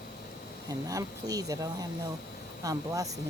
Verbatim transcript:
And I'm pleased I don't have no um, blossom